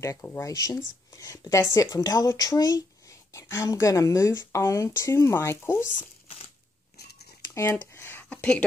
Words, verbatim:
decorations. But that's it from Dollar Tree. And I'm going to move on to Michael's. And I picked